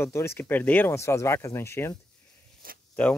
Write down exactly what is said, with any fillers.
produtores que perderam as suas vacas na enchente. Então,